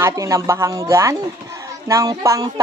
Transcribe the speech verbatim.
ating nabahanggan ng pang